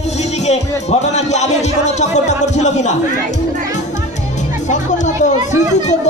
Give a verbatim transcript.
ঘটনা কি আগে জীবনে চক্কর টক্কর ছিল কিনা? চক্কর না তো স্মৃতি